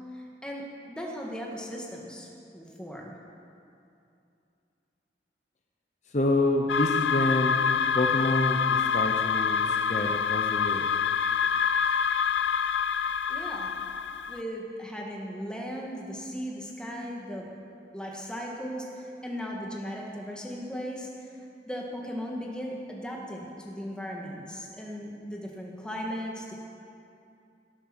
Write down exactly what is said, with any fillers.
And that's how the ecosystems will form. So this is when Pokemon start to spread across the world. Yeah, with having land, the sea, the sky, the life cycles, and now the genetic diversity in place, the Pokemon begin adapting to the environments and the different climates,